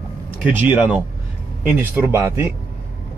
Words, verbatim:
che girano indisturbati